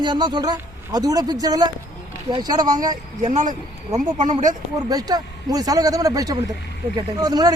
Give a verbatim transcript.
என்ன சொல்கிறேன், அது கூட ஃபிக்ஸட் இல்லை. கேஷோட வாங்க, என்னால் ரொம்ப பண்ண முடியாது. ஒரு பெஸ்ட்டாக உங்களுக்கு செலவுக்கு ஏற்ற மாதிரி பெஸ்ட்டாக பண்ணி தரேன். Okay, thank you. அது முன்னாடி